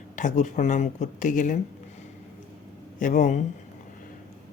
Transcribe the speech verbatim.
ঠাকুর প্রণাম করতে গেলেন এবং